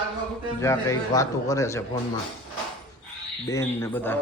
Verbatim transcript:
જ્યાં કઈ વાતો કરે છે ફોનમાં બેન ને બધા.